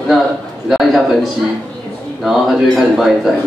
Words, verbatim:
那简单一下分析，然后他就会开始帮你载入。